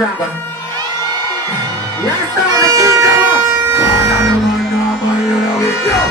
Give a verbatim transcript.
Let's start the